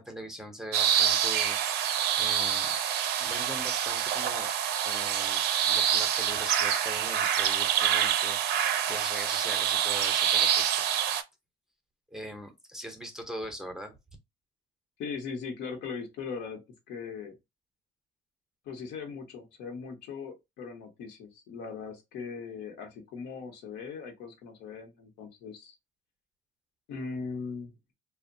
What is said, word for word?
televisión se ve bastante, eh, venden bastante como eh, lo- la peligrosidad que hay en el últimamente, las redes sociales y todo eso, pero pues em, sí has visto todo eso, ¿verdad? Sí, sí, sí, claro que lo he visto, la verdad es que, pues sí se ve mucho, se ve mucho, pero en noticias. La verdad es que así como se ve, hay cosas que no se ven, entonces, mm,